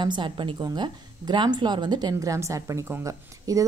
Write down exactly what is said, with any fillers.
Grams add பண்ணிக்கோங்க. Gram flower வந்து ten grams add பண்ணிக்கோங்க. இது